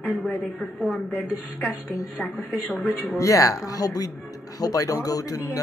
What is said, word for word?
and where they perform their disgusting sacrificial rituals. Yeah, hope we hope I don't go to